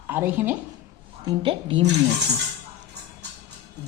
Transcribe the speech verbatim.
আর এখানে তিনটে ডিম নিয়েছি।